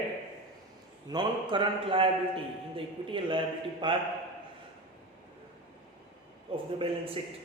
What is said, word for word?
non-current liability in the equity and liability part of the balance sheet.